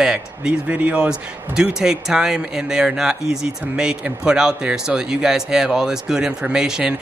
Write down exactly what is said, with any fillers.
These videos do take time and they are not easy to make and put out there so that you guys have all this good information